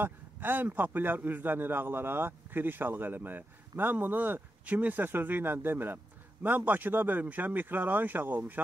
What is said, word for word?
ən populyar üzdən iraqlara krişalıq eləməyə. Mən bunu kiminsə sözü ilə demirəm. Mən Bakıda böyümüşəm, mikrorayon uşağı olmuşam.